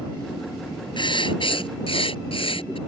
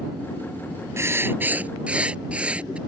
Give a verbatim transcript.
(no speech)